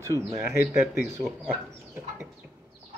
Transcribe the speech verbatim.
too, man. I hate that thing so hard.